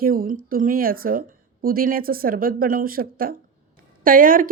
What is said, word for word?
घेऊन तुम्ही याचं पुदिन्याचं सरबत बनवू शकता. तयार